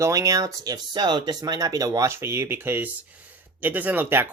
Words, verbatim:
going out? If so, this might not be the watch for you because it doesn't look that